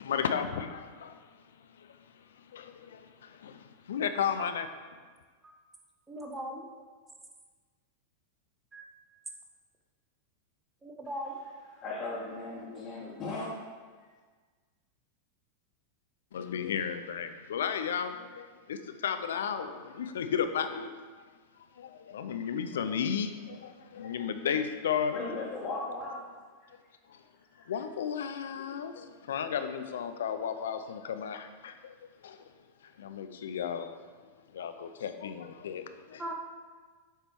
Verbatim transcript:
Mereka mereka mana? Ngebom. Ngebom. Must be hearing things. Well, hey, y'all, it's the top of the hour. We're gonna get up out of it. I'm gonna give me something to eat. Get my day started. Waffle House. Tron got a new song called Waffle House gonna come out. Y'all make sure y'all y'all go tap in on that.